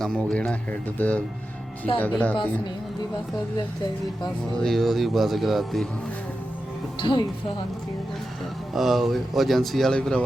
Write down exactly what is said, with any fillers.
ਕੰਮ ਹੋ ਗਿਆ ਨਾ ਹੈਡ ਤੇ ਚੀਕਾ ਕਢਾਤੀ ਨਹੀਂ ਹੁੰਦੀ ਬਸ ਉਹਦੀ ਵਿਚਾਰੀ ਦੀ ਬਸ ਉਹਦੀ ਉਹਦੀ ਬਸ ਕਰਾਤੀ ਢਾਈ ਸਾਲ ਦੀ ਉਹ ਏਜੰਸੀ ਵਾਲੇ ਭਰਾ